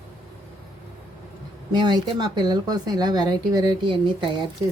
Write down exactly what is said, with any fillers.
మేమైతే మా పిల్లల కోసం ఇలా వెరైటీ వెరైటీ అన్నీ తయారు చేసి